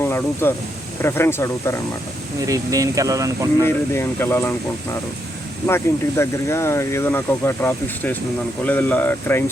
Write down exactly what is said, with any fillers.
అడుగుతారు, ప్రిఫరెన్స్ అడుగుతారు అనమాట. మీరు దేనికి వెళ్ళాలనుకుంటున్నారు మీరు దేనికి వెళ్ళాలనుకుంటున్నారు నాకు ఇంటికి దగ్గరగా ఏదో నాకు ఒక ట్రాఫిక్ స్టేషన్ ఉందనుకో, లేదా క్రైమ్